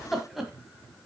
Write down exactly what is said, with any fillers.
(no speech)